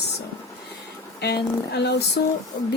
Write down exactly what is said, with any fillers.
So, and I'll also be